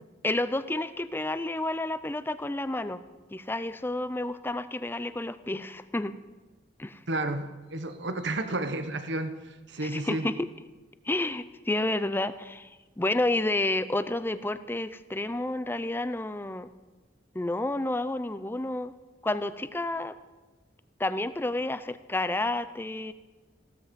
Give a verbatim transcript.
En los dos tienes que pegarle igual a la pelota con la mano. Quizás eso me gusta más que pegarle con los pies. Claro, eso, otra coordinación. Sí, sí, sí. Sí, es verdad. Bueno, y de otros deportes extremos en realidad no, no, no hago ninguno. Cuando chica también probé hacer karate,